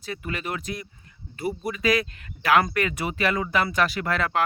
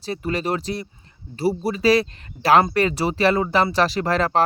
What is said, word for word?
তুলে ধরছি। ধূপগুড়িতে ডাম্পের জ্যোতি আলুর দাম চাষি ভাইরা